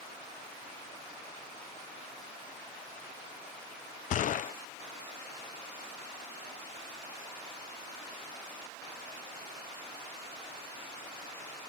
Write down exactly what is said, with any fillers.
(no speech)